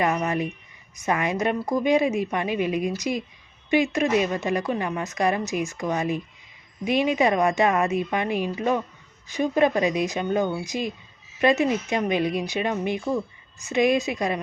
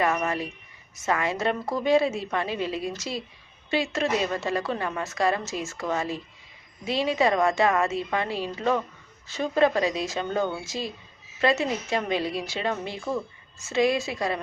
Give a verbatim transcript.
రావాలి. సాయంత్రం కుబేర దీపాన్ని వెలిగించి పితృదేవతలకు నమస్కారం చేసుకోవాలి. దీని తర్వాత ఆ దీపాన్ని ఇంట్లో శుభ్ర ప్రదేశంలో ఉంచి ప్రతినిత్యం వెలిగించడం మీకు శ్రేయస్కరమైన